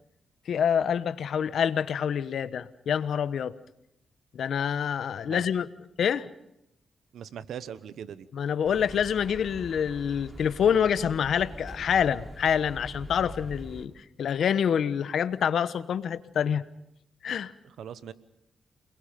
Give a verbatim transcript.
في آه، قلبك يا حول قلبك يا حول الله ده، يا نهار ابيض. ده انا لا، لازم. ايه؟ ما سمعتهاش قبل كده دي. ما انا بقول لك لازم اجيب ال- التليفون واجي اسمعها لك حالا حالا عشان تعرف ان ال- الاغاني والحاجات بتاع بهاء سلطان في حتة تانية. خلاص.